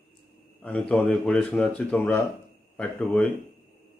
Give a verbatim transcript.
আমি তোমাদের পড়ে শোনাচ্ছি, তোমরা পাঠ্য বই